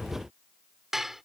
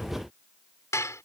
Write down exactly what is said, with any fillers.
(no speech)